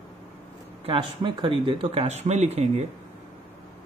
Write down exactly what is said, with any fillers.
cash में खरीदे तो कैश में लिखेंगे,